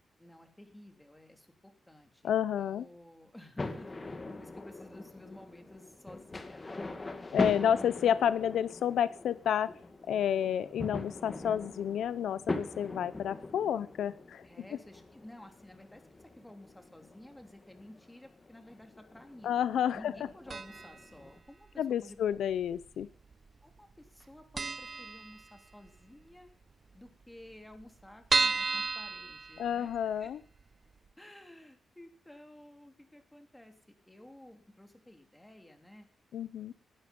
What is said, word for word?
Não, é terrível, é sufocante. Aham. Eu por isso que eu preciso dos meus momentos sozinha. É, nossa, se a família dele souber que você tá, eh, indo almoçar sozinha, nossa, você vai pra forca. É, você acha que não, assim, na verdade, se eu disser que vou almoçar sozinha, vai dizer que é mentira, porque na verdade tá traindo, porque Aham. ninguém pode almoçar só. Como uma Que pessoa pode absurdo é esse? como uma pessoa pode preferir almoçar sozinha do que almoçar com com os parentes, né? Aham. Então, o que que acontece? Eu, pra você ter ideia, né, Uhum.